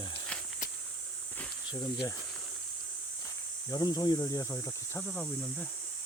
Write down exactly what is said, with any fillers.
지금 이제 여름송이를 위해서 이렇게 찾아가고 있는데